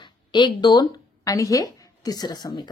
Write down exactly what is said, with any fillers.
एक दोन आणि हे तिसरं समीकरण.